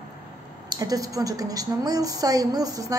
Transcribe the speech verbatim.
Этот спонжик, конечно, мылся, и мылся, знаете,